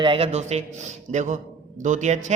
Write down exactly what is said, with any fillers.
जाएगा दो से। देखो दो तिया छः,